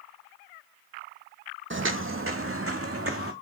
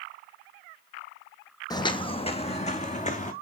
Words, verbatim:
(no speech)